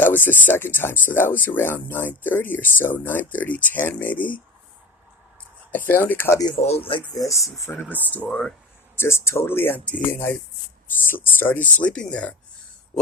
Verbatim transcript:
That was the second time. So that was around nine thirty or so, nine thirty, ten maybe. I found a cubbyhole like this in front of a store, just totally empty, and I started sleeping there.